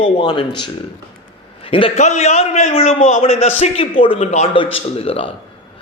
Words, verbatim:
போவான் என்று, இந்த கல் யார் மேல் விழுமோ அவனை நசுக்கி போடும் என்று ஆண்டவர் சொல்லுகிறார்.